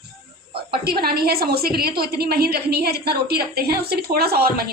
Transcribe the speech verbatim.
पट्टी बनानी है समोसे के लिए तो इतनी महीन रखनी है, जितना रोटी रखते हैं उससे भी थोड़ा सा और महीन